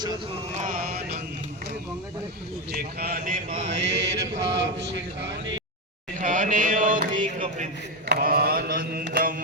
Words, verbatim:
যেখানে মায়ের ভাব সেখানে অধিক আনন্দম